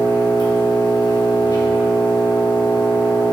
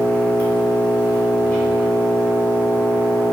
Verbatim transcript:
(no speech)